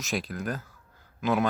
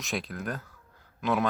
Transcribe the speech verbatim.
Bu şekilde normal